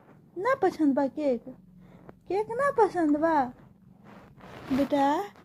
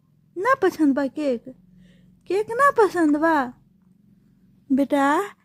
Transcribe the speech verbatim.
ना पसंद बा केक केक ना पसंद बा बेटा